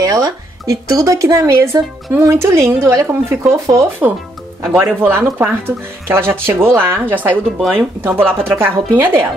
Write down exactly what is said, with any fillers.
ela e tudo aqui na mesa, muito lindo. Olha como ficou fofo. Agora eu vou lá no quarto, que ela já chegou lá, já saiu do banho, então eu vou lá pra trocar a roupinha dela.